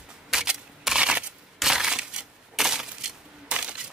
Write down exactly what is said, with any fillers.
(no speech)